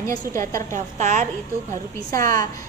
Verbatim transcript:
hanya sudah terdaftar itu baru bisa.